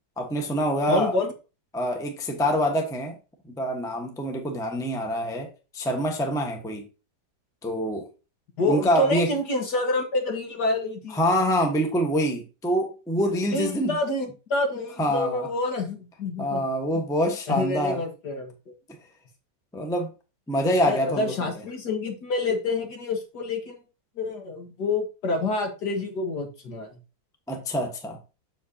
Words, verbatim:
आपने सुना होगा। कौन कौन? अ, एक सितार वादक हैं, उनका नाम तो मेरे को ध्यान नहीं आ रहा है। शर्मा शर्मा है कोई, तो वो उनका तो अभी नहीं, एक। जिनकी इंस्टाग्राम पे एक रील वायरल हुई थी। हाँ हाँ बिल्कुल वही। तो वो रील जिस दिन, जिंदा जिंदा जिंदा हाँ वो ना। हाँ वो बहुत वेरी शानदार, मस्त है। मतलब मजा ही आ गया था मतलब उनको सुन के। शास्त्रीय संगीत में लेते हैं कि नहीं उसको, लेकिन अ, वो प्रभा अत्रे जी को बहुत सुना है। अच्छा अच्छा।